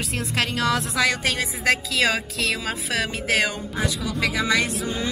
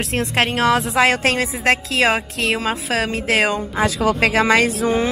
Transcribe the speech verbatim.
Ursinhos carinhosos. Ah, eu tenho esses daqui, ó, que uma fã me deu. Acho que eu vou pegar mais um.